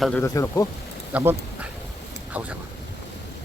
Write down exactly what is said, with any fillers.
여기다 세워놓고 한번 가보자고.